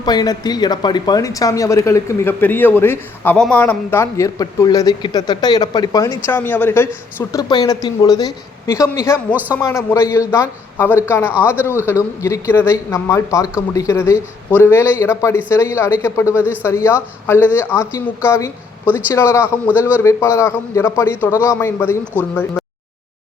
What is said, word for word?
பயணத்தில் எடப்பாடி பழனிசாமி அவர்களுக்கு மிகப்பெரிய ஒரு அவமானம்தான் ஏற்பட்டுள்ளது. கிட்டத்தட்ட எடப்பாடி பழனிசாமி அவர்கள் சுற்றுப்பயணத்தின் பொழுது மிக மிக மோசமான முறையில்தான் அவருக்கான ஆதரவுகளும் இருக்கிறதை நம்மால் பார்க்க முடிகிறது. ஒருவேளை எடப்பாடி சிறையில் அடைக்கப்படுவது சரியா அல்லது அதிமுகவின் பொதுச்செயலாளராகவும் முதல்வர் வேட்பாளராகவும் எடப்பாடி தொடரலாமா என்பதையும் கூறுங்கள்.